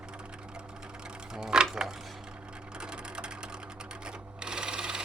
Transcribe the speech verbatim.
От так.